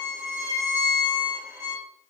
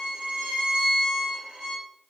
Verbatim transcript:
(no speech)